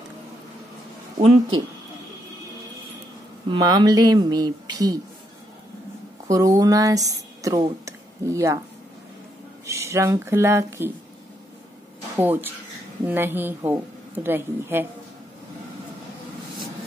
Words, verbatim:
उनके मामले में भी कोरोना स्रोत या श्रृंखला की खोज नहीं हो रही है।